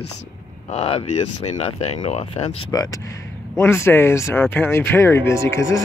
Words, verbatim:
It's obviously nothing, no offense, but Wednesdays are apparently very busy because this